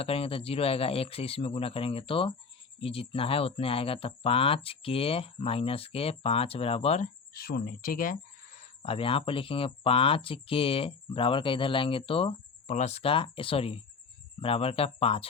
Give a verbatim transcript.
करेंगे तो जीरो आएगा, एक से इसमें गुना करेंगे तो ये जितना है उतने आएगा। तो पाँच के माइनस के पाँच बराबर शून्य। ठीक है, अब यहाँ पर लिखेंगे पाँच के बराबर का इधर लाएंगे तो प्लस का सॉरी बराबर का पाँच